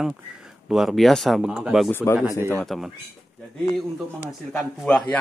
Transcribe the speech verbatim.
luar biasa, bagus-bagus nih teman-teman. Jadi untuk menghasilkan buah yang